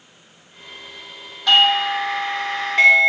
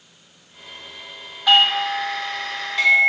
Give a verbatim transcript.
(no speech)